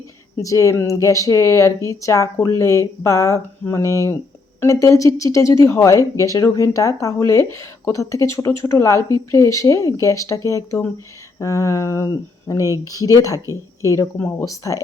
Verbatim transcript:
যে গ্যাসে আর কি চা করলে বা মানে মানে তেল চিটচিটে যদি হয় গ্যাসের ওভেনটা, তাহলে কোথা থেকে ছোট ছোট লাল পিঁপড়ে এসে গ্যাসটাকে একদম মানে ঘিরে থাকে, এইরকম অবস্থায়।